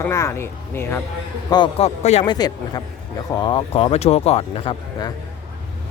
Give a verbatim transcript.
ข้างหน้านี่นี่ครับก็ก็ก็ยังไม่เสร็จนะครับเดี๋ยวขอขอมาโชว์ก่อนนะครับนะ